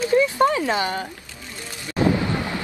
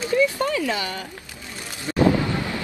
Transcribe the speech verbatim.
It's gonna be fun.